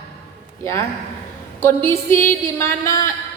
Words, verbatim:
Ya, kondisi di mana